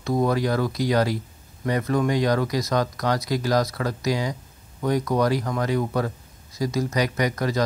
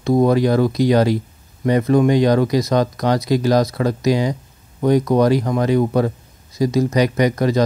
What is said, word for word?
तू और यारों की यारी। महफिलों में यारों के साथ कांच के गिलास खड़कते हैं। वो एक कुंवारी हमारे ऊपर से दिल फेंक फेंक कर जाती